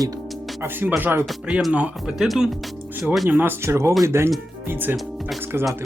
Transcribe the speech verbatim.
А всім бажаю приємного апетиту. Сьогодні в нас черговий день піци, так сказати.